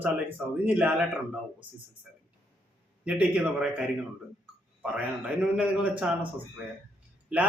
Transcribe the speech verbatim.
ചാലയ്ക്ക് സാധ്യത ഇനി ലാലേട്ടർ ഉണ്ടാവും സീസൺ സെവൻ ഞെട്ടിക്കുന്ന കുറേ കാര്യങ്ങളുണ്ട് പറയാനുണ്ട്. അതിന് മുന്നേ നിങ്ങളുടെ ചാനൽ സബ്സ്ക്രൈബ് ചെയ്യുക.